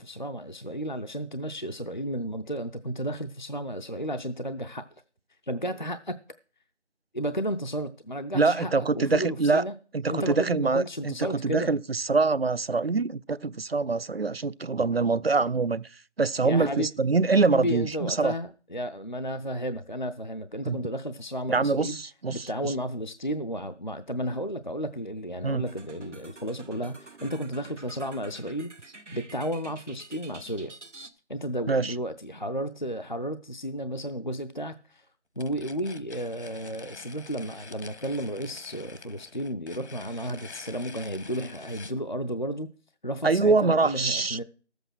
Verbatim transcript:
في صراع مع إسرائيل علشان تمشّي إسرائيل من المنطقة، أنت كنت داخل في صراع مع إسرائيل عشان ترجّع حقك، رجّعت حقك يبقى كده انتصرت، ما رجّعتش لأ أنت حقك كنت داخل وفضلوا في لأ سينا أنت أنت كنت ما كن داخل ما مع كنتش أنت انتصرت كنت داخل كده. في صراع مع إسرائيل أنت داخل في صراع مع إسرائيل عشان تطردها من المنطقة عمومًا، بس يا هم حبيبي الفلسطينيين اللي ما حبيبي أنت رضيوش بصراحة. وقتها يا ما أنا هافهّمك، أنا هافهّمك، أنت إمم. كنت داخل في صراع يا مع عم إسرائيل بُص، بُص، بالتعاون بُص. مع فلسطين وع مع طب ما أنا هاقول لك هاقول لك ال ال يعني هاقول إمم. لك ال ال الخلاصة كلّها، أنت كنت داخل في صراع مع إسرائيل بالتعاون مع فلسطين مع سوريا، أنت دو ماشي. دلوقتي حرّرت حرّرت سينا مثلًا الجزء بتاعك و و آآ السادات لمّا لمّا كلّم رئيس فلسطين يروح معاه معاهدة السلام وكان هيدّوا له ح هيدّوا له أرض برضه، رفض أيوه ساعتها ما وقال إحنا راحش. إحنا